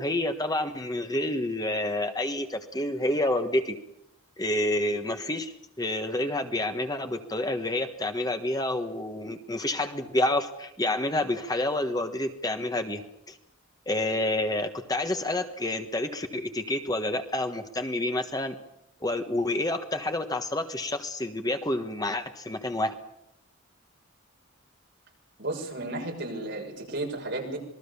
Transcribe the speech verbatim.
هي طبعا من غير آه، اي تفكير هي والدتي. إيه، مفيش غيرها بيعملها بالطريقه اللي هي بتعملها بيها، ومفيش حد بيعرف يعملها بالحلاوه اللي والدتي بتعملها بيها. إيه، كنت عايز اسالك، انت ليك في الاتيكيت ولا لا، ومهتم بيه مثلا؟ و- وايه اكتر حاجه بتعصبك في الشخص اللي بياكل معاك في مكان واحد؟ بص، من ناحيه ال- الاتيكيت والحاجات دي